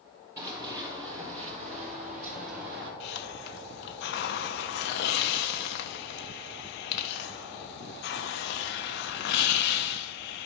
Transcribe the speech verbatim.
(no speech)